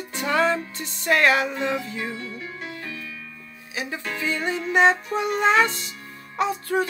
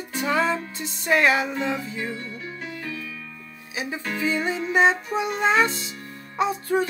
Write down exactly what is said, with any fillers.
time to say I love you, and a feeling that will last all through the